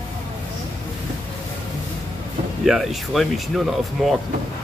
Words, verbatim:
Ja, ich freue mich nur noch auf morgen.